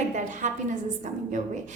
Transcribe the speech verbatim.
that happiness is coming your way.